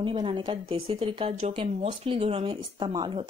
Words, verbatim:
बनाने का देसी तरीका जो कि मोस्टली घरों में इस्तेमाल होता है।